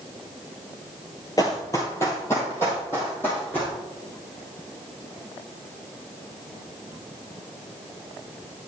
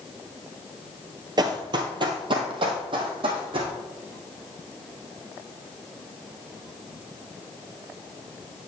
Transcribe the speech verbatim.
(no speech)